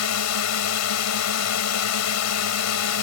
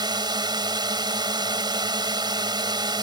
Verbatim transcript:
(no speech)